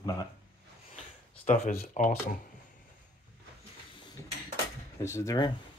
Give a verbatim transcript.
not. Stuff is awesome. This is the room.